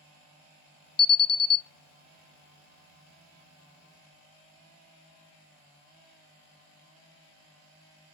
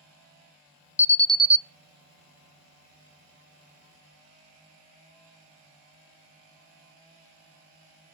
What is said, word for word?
(no speech)